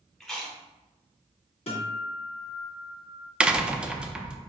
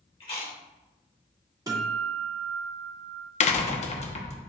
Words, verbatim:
(no speech)